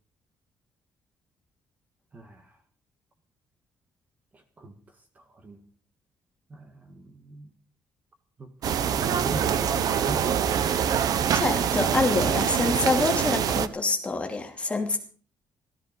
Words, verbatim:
Sıkıntı story. Certo, allora, senza voce racconto storie, senza